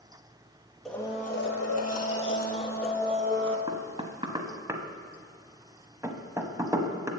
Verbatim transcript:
(no speech)